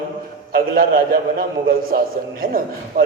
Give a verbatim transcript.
अगला राजा बना मुगल शासन, है ना। और